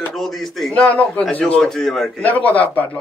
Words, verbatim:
and all these things. No, not guns and you're going stuff. to the America. Never yeah. got that bad. Like